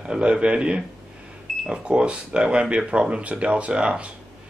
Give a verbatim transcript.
a low value, of course that won't be a problem to delta out.